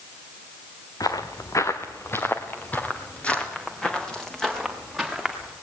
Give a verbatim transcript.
(no speech)